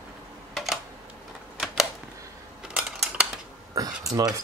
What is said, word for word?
Nice